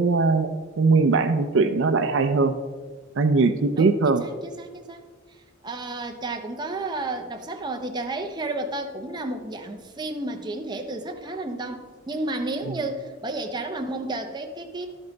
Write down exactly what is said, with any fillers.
cái, a, cái nguyên bản của truyện nó lại hay hơn, nó nhiều chi tiết Đúng, chính xác, hơn. chính xác, chính xác. Ờ, Trà cũng có ờ, đọc sách rồi thì Trà thấy Harry Potter cũng là một dạng phim mà chuyển thể từ sách khá thành công. Nhưng mà nếu như, bởi vậy Trà rất là mong chờ cái cái cái